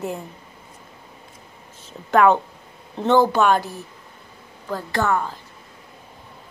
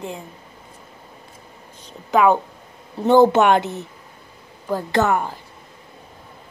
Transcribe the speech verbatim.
then it's about nobody but God.